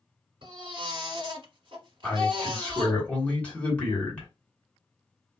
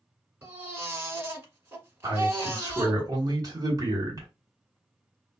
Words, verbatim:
I can swear only to the beard.